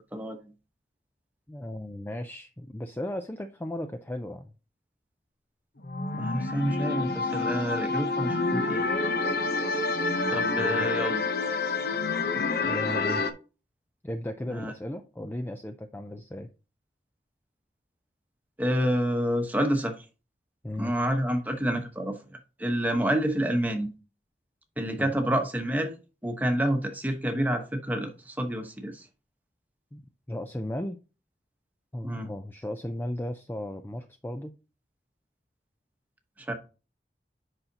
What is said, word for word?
طلال. آه، ماشي، بس أسئلتك آخر مرة كانت حلوة. بس أنا مش عارف، بس ال- إجابتكم مش هتنتهي. طب آه، يلا. يلا بينا. ابدأ كده آه، بالأسئلة، وريني أسئلتك عاملة إزاي. آه، السؤال ده سهل. أنا مم. عارف- أنا متأكد إنك هتعرفه. يعني المؤلف الألماني اللي كتب رأس المال وكان له تأثير كبير على الفكر الاقتصادي والسياسي. رأس المال. مم. الله، مش رأس المال ده يا اسطى ماركس برضه؟ مش عارف.